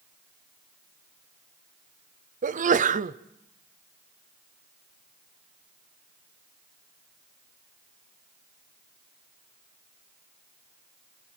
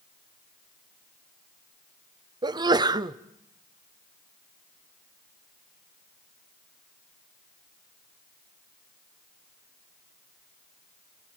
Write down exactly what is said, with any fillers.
(no speech)